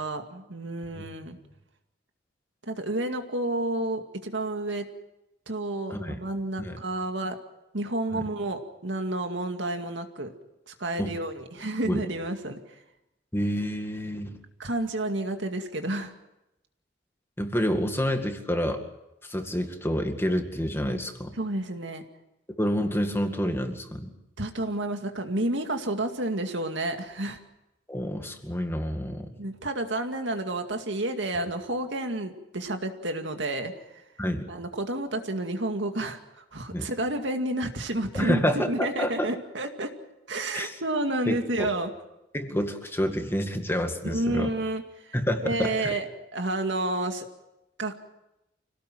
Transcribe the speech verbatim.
あ、うーん。ただ上の子、一番上とはい。真んはい。中は日本語もはい。もう何の問題もなく使えるように あ、すごい。なりましたね。えー、漢字は苦手ですけど。やっぱり幼い時からふたつ行くといけるっていうじゃないですか。そうですね。これ本当にその通りなんですかね。だと思います。だから耳が育つんでしょうね。おー、すごいなぁ。ただ残念なのが私家であの方言で喋ってるので、はい。あの子供たちの日本語が津軽弁になってしまってるんですよね。そうなんです結構、よ。結構特徴的に出ちゃいますね、うそれは。ーん。で、あの、し学